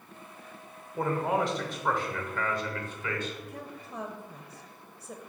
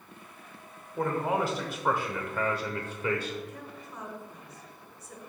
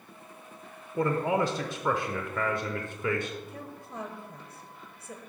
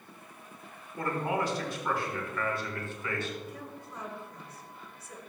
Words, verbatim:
What an honest expression it has in its face.